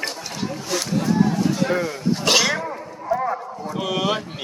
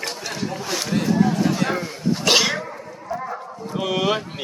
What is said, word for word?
เออเออ